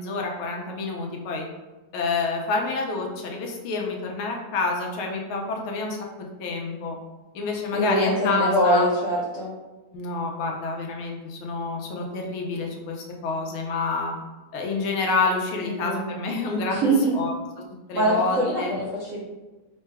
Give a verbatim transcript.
mezz'ora, quaranta minuti, poi, ehm, farmi la doccia, rivestirmi, tornare a casa, cioè mi pa porta via un sacco di tempo. Invece No, magari a neanche me ne voglia, casa certo. no, guarda, veramente sono sono terribile su queste cose, ma, ehm, in generale uscire di casa per me è un grande sforzo tutte le Ma da piccolina volte. come facevi?